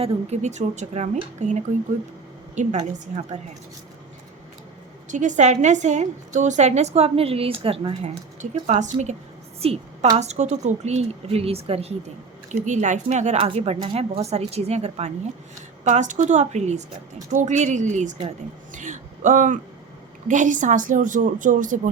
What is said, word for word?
उनके भी थ्रोट चक्रा में कहीं ना कहीं कोई इम्बैलेंस यहाँ पर है। ठीक है, सैडनेस है तो सैडनेस को आपने रिलीज़ करना है। ठीक है, पास्ट में क्या सी पास्ट को तो टोटली रिलीज़ कर ही दें, क्योंकि लाइफ में अगर आगे बढ़ना है, बहुत सारी चीज़ें अगर पानी है, पास्ट को तो आप रिलीज़ कर दें, टोटली रिलीज़ कर दें। गहरी सांस लें और ज़ोर ज़ोर से बोलें